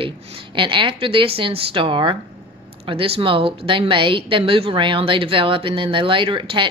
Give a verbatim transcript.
And after this instar, or this molt, they mate, they move around, they develop, and then they later attach